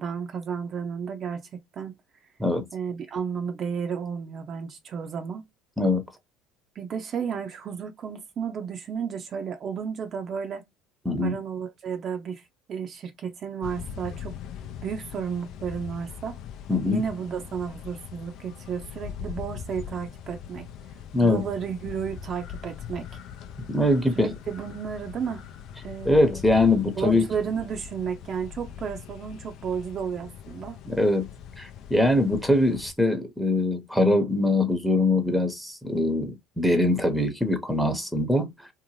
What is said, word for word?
dağın kazandığının da gerçekten, Evet. eee, bir anlamı, değeri olmuyor bence çoğu zaman. Evet. Bir de şey, yani, şu huzur konusunu da düşününce şöyle olunca da, böyle, Hı hı. paran olunca ya da bir f eee, şirketin varsa, çok büyük sorumlulukların varsa Hı hı. yine bu da sana huzursuzluk getiriyor. Sürekli borsayı takip etmek, Evet. doları, euroyu takip etmek, Eee, gibi. sürekli bunları değil mi? Evet, Eee, yani, bu tabii ki borçlarını düşünmek, yani, çok parası olanın çok borcu da oluyor aslında. Evet. Yani, bu tabii, işte, eee, para mı, huzur mu biraz, ııı, derin tabii ki bir konu aslında.